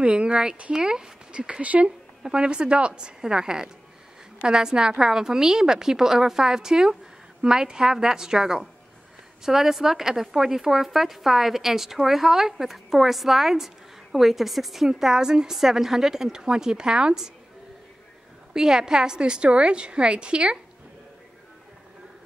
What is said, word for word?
Ring right here to cushion in front of us adults hit our head. Now that's not a problem for me, but people over five two might have that struggle. So let us look at the forty-four foot five inch Tory hauler with four slides, a weight of sixteen thousand seven hundred twenty pounds. We have pass-through storage right here.